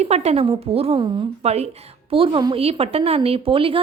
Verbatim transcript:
ఈ పట్టణము పూర్వము పడి పూర్వము ఈ పట్టణాన్ని పోలిగా